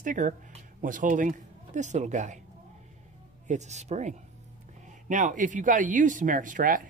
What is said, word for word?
sticker was holding this little guy. It's a spring. Now, if you got a used American Strat,